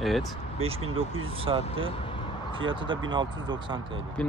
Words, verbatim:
Evet. beş bin dokuz yüz saatte. Fiyatı da bin altı yüz doksan T L.